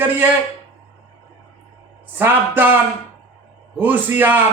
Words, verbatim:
करिए, सावधान, होशियार।